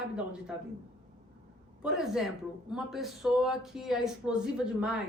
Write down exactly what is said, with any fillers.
sabe de onde está vindo. Por exemplo, uma pessoa que é explosiva demais,